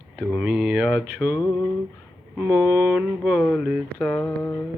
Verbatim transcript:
তুমি আছো মন বলে তাই।